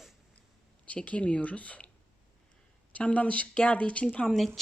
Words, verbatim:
Çekemiyoruz. Camdan ışık geldiği için tam net